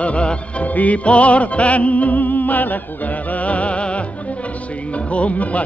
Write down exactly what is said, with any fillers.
Y por tan mala jugada, sin compañía.